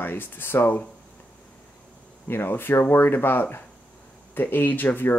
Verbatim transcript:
So, you know, if you're worried about the age of your